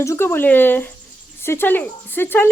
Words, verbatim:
juga boleh secalik secalik